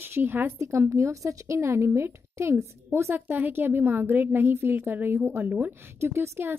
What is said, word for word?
She has the company of such inanimate things. हो सकता है कि अभी मार्गरेट नहीं फील कर रही हो अलोन, क्योंकि उसके